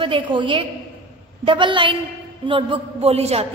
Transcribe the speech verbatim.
तो देखो ये डबल लाइन नोटबुक बोली जाती है।